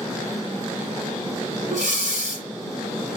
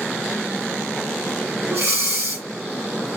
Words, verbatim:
(no speech)